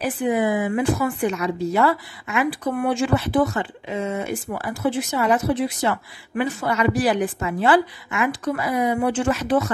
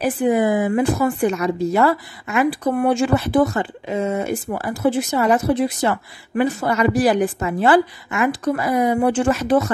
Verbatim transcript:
من فرنسي العربية. عندكم موجود واحد آخر اسمه introduction à la traduction من العربية للإسبانيول. عندكم موجود واحد آخر